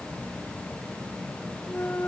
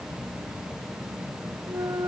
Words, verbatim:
(no speech)